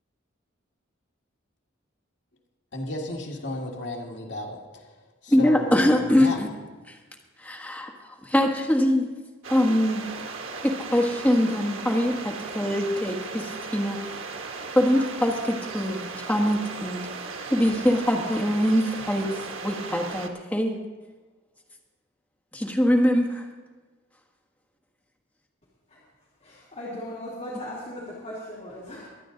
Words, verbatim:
I'm guessing she's going with randomly battle. So, yeah. yeah. We actually um we questioned um how you had to Christina putting the basket to Jonathan. Maybe he had better insights we had that day. Did you remember? I don't know if I'm asking what the question was.